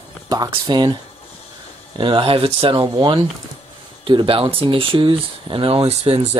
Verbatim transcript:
box fan. And I have it set on one due to balancing issues, and it only spins